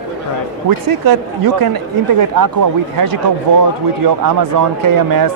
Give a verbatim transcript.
With Secret, you can integrate Aqua with HashiCorp Vault, with your Amazon K M S,